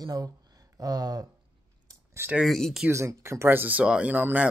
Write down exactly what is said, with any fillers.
you know, uh, stereo E Qs and compressors. So, you know, I'm going to have